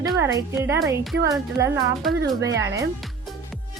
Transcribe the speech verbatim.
വെറൈറ്റിയുടെ rate വന്നിട്ടുള്ളത് നാൽപ്പത് രൂപയാണ്.